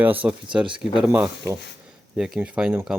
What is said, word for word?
Pojazd oficerski Wehrmachtu w jakimś fajnym kamerze.